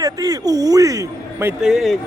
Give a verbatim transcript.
ตีอุ้ยไม่เตะเอง